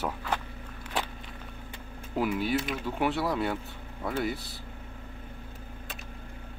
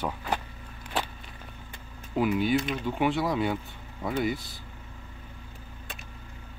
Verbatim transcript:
Ó, o nível do congelamento, olha isso.